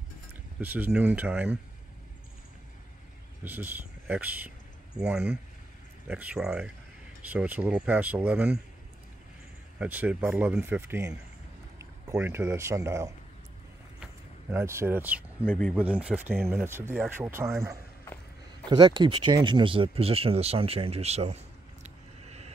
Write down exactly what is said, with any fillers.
This is noontime. This is X one, X Y. So it's a little past eleven. I'd say about eleven fifteen, according to the sundial. And I'd say that's maybe within fifteen minutes of the actual time, because that keeps changing as the position of the sun changes. So